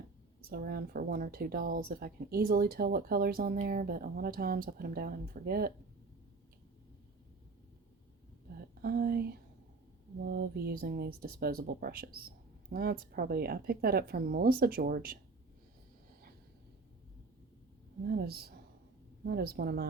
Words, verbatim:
around for one or two dolls if I can easily tell what color's on there, but a lot of times I put them down and forget. But I love using these disposable brushes. That's probably, I picked that up from Melissa George. And that is, that is one of my